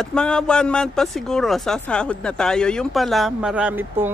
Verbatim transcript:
At mga one month pa siguro, sasahod na tayo. Yung pala, marami pong